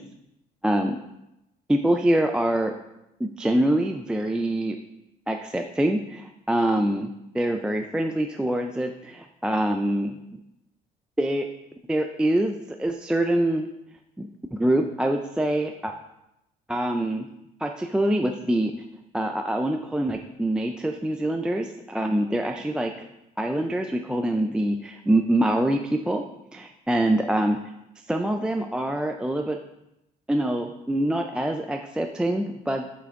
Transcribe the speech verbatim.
Um, People here are generally very accepting. Um, they're very friendly towards it. Um, they, there is a certain group, I would say, uh, um, particularly with the, uh, I want to call them like native New Zealanders. Um, they're actually like islanders. We call them the Maori people. And um, some of them are a little bit, you know, not as accepting, but